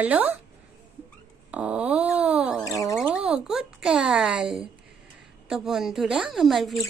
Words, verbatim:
Hello? Oh, oh, good girl. তো বন্ধুরা, আমার ভিডিও